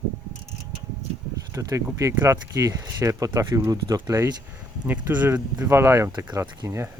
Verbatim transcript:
Do tej głupiej kratki się potrafił lód dokleić. Niektórzy wywalają te kratki, nie?